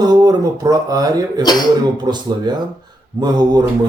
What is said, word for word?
Ми говоримо про арів і говоримо про славян, ми говоримо